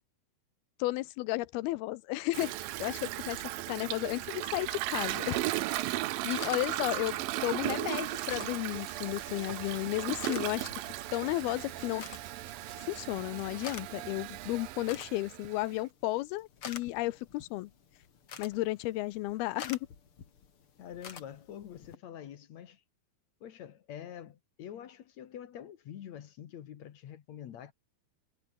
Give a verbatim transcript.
Tô nesse lugar, eu já tô nervosa. Eu acho que eu começo a ficar nervosa antes de sair de casa. E olha só, eu tomo remédios pra dormir quando eu tô em avião. E mesmo assim, eu acho que eu fico tão nervosa que não funciona, não adianta. Eu durmo quando eu chego, assim, o avião pousa e aí eu fico com sono. Mas durante a viagem não dá. Caramba, fogo você falar isso, mas, poxa, é, eu acho que eu tenho até um vídeo assim que eu vi pra te recomendar.